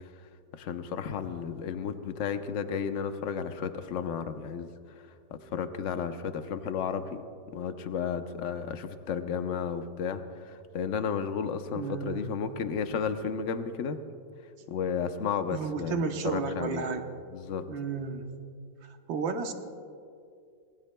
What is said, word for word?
عشان بصراحة ال- المود بتاعي كده جاي ان انا اتفرج على شوية افلام عربي، عايز اتفرج كده على شوية افلام حلوة عربي، ما اقعدش بقى أت- اشوف الترجمة وبتاع، لان انا مشغول اصلا الفترة دي، فممكن ايه اشغل فيلم جنبي كده واسمعه بس ما وتعمل اتفرجش شغلك ولا عليه. حاجة. بالظبط. مم. هو أنا